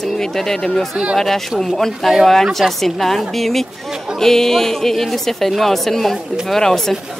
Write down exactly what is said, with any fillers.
We did them you think what I show on na yo an Justin na bi mi e e Lucifer no sen mom for us